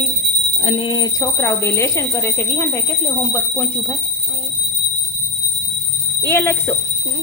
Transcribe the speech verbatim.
અને છોકરાઓ બે લેશન કરે છે. વિહાનભાઈ કેટલે હોમવર્ક પહોંચ્યું ભાઈ? એ લખશો